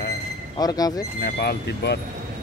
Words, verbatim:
और कहाँ से? नेपाल, तिब्बत।